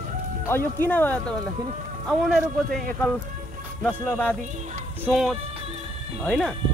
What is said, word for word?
यो किन भयो त भन्दाखेरि अब उनीहरूको चाहिँ एकल नस्लवादी सोच होइन